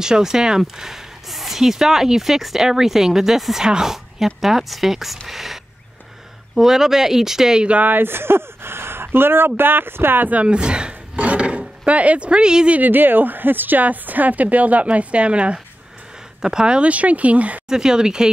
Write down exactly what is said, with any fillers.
show Sam. He thought he fixed everything, but this is how, yep, that's fixed. A little bit each day, you guys. Literal back spasms. But it's pretty easy to do. It's just, I have to build up my stamina. The pile is shrinking. Does it feel to be caged?